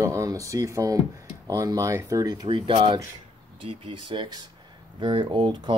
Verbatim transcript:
On the Seafoam on my thirty-three Dodge D P six, very old car.